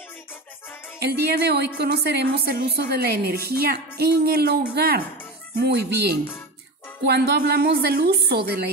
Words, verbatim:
El día de hoy conoceremos el uso de la energía en el hogar. Muy bien. Cuando hablamos del uso de la